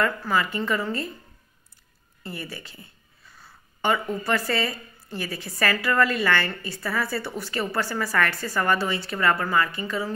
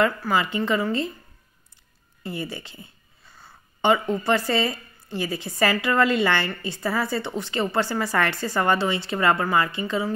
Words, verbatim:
और मार्किंग करूँगी, ये देखें, और ऊपर से ये देखिए सेंटर वाली लाइन इस तरह से, तो उसके ऊपर से मैं साइड से सवा दो इंच के बराबर मार्किंग करूँगी।